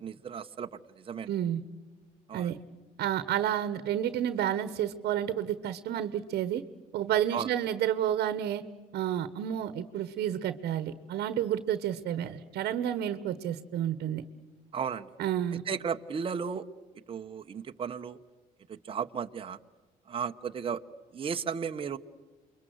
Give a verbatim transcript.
నిద్ర అస్సలు పట్టదు. నిజమేనండి. హ్మ్. అదే. అవునండి. ఆ! అలా రెండిటిని బ్యాలెన్స్ చేసుకోవాలంటే కొద్దిగా కష్టం అనిపిచ్చేది. ఒక పది అవును. నిమిషాలు నిద్రపోగానే ఆహ్, అమ్మో! ఇప్పుడు ఫీజు కట్టాలి. అలాంటివి గుర్తొచ్చేస్తాయి. వె సడెన్‌గా మెలుకువొచ్చేస్తూ ఉంటుంది. అవునండి. ఆ! అయితే ఇక్కడ పిల్లలు, ఇటు ఇంటి పనులు, ఇటు జాబ్ మధ్య ఆహ్, కొద్దిగా ఏ సమయం మీరు